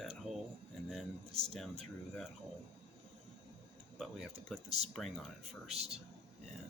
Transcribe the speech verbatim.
that hole and then the stem through that hole. But we have to put the spring on it first. And